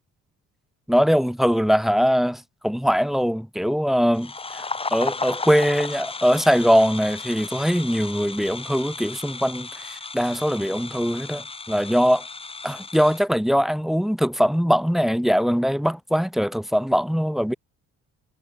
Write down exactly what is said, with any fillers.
Nói đến ung thư là hả, khủng hoảng luôn, kiểu, ờ, ở ở quê nha, ở Sài Gòn này thì tôi thấy nhiều người bị ung thư, kiểu xung quanh đa số là bị ung thư hết đó, là do do chắc là do ăn uống thực phẩm bẩn nè, dạo gần đây bắt quá trời thực phẩm bẩn luôn, và